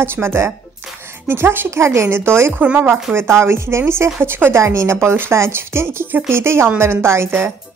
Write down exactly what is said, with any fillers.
açmadı. Nikah şekerlerini Doğayı Koruma Vakfı ve davetlilerini ise Hachiko Derneği'ne bağışlayan çiftin iki köpeği de yanlarındaydı.